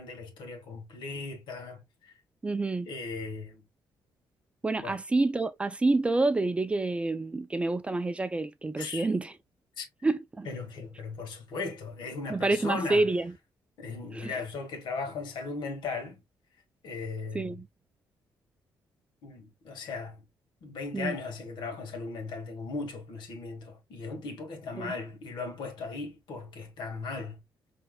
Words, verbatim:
de la historia completa. Ujú. Eh, Bueno, bueno, así, to- así todo te diré que, que me gusta más ella que el, que el presidente. pero, que, pero por supuesto, es una Me parece más persona. seria. Eh, mira, yo que trabajo en salud mental, eh, Sí. o sea, veinte Mm, años hace que trabajo en salud mental, tengo mucho conocimiento. Y es un tipo que está sí. mal y lo han puesto ahí porque está mal.